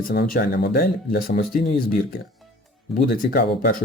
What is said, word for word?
Це навчальна модель для самостійної збірки. Буде цікаво першу